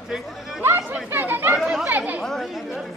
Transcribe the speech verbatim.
Tehdit ederek konuşmayın.